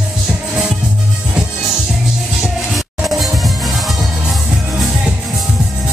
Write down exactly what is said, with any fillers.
(no speech)